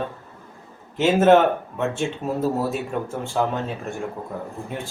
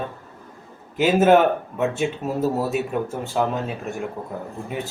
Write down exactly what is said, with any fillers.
కేంద్ర బడ్జెట్ ముందు మోదీ ప్రభుత్వం సామాన్య ప్రజలకు ఒక గుడ్ న్యూస్